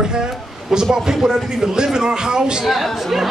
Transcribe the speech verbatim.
had was about people that didn't even live in our house.